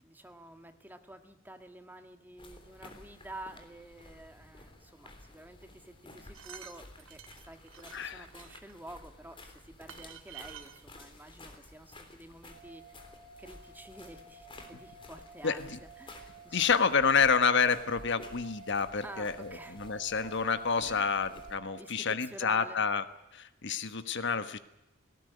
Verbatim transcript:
diciamo, metti la tua vita nelle mani di, di una guida e eh, insomma sicuramente ti senti più sicuro perché sai che quella persona conosce il luogo, però se si perde anche lei, insomma immagino che siano stati dei momenti critici e di, di forte Beh, di- ansia. diciamo che non era una vera e propria guida, Ah, perché ok. eh, non essendo una cosa, diciamo, Istituzionale. ufficializzata, istituzionale, uffi-